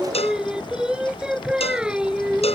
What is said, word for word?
(no speech)